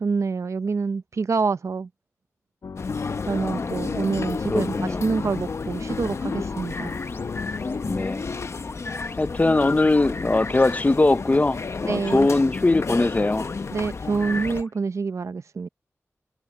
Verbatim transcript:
좋네요. 여기는 비가 와서 저는 또 오늘은 집에서 그렇군요. 맛있는 걸 먹고 쉬도록 하겠습니다. 네. 하여튼 오늘 어 대화 즐거웠고요. 어 네. 좋은 휴일 보내세요. 네. 좋은 휴일 보내시기 바라겠습니